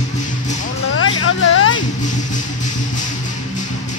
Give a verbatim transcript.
เอาเลยเอาเลย